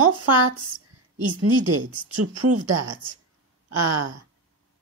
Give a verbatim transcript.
More facts is needed to prove that uh,